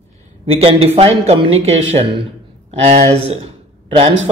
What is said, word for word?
We can define communication as transfer